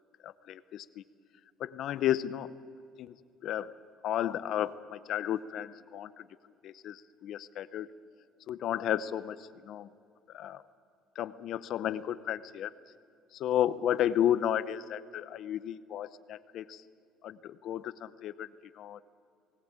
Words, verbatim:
uh, play frisbee. But nowadays, you know, things, uh, all the, uh, my childhood friends gone to different places. We are scattered, so we don't have so much, you know, uh, company of so many good friends here. So what I do nowadays that uh, I usually watch Netflix or do- go to some favorite, you know,